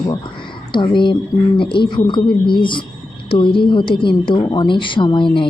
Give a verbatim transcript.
তবে এই ফুলকপির বীজ তৈরি হতে কিন্তু অনেক সময় নেয়।